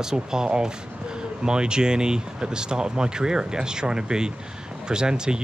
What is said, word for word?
That's all part of my journey at the start of my career, I guess, trying to be presenter,